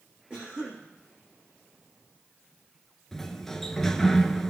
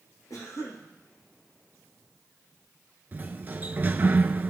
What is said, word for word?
(no speech)